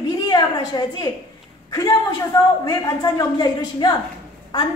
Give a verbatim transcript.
미리 예약을 하셔야지 그냥 오셔서 왜 반찬이 없냐 이러시면 안